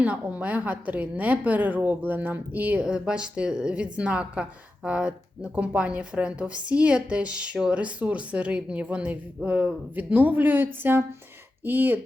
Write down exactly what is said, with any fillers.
омега три, не перероблена. І бачите, відзнака компанії Friend of Sea, те, що ресурси рибні вони відновлюються. І